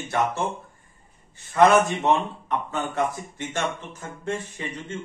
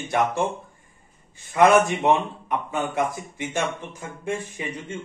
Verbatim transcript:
জাতক সারা জীবন আপনার কাছে কৃতজ্ঞ থাকবে। সে যদি